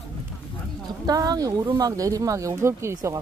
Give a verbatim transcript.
적당히 오르막 내리막에 오솔길이 있어가지고